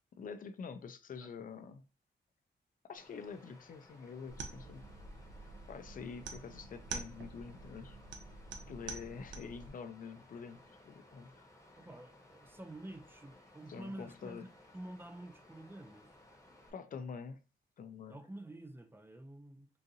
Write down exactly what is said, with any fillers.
Elétrico não, penso que seja. Acho que é elétrico, sim, sim, é elétrico. Pá, isso aí por acaso isto é pequeno, muito bonito, mas aquilo é, é enorme mesmo por dentro. Pá, são bonitos, o problema é que não dá muitos problemas. Pá, também, também. É o que me dizem, pá, eu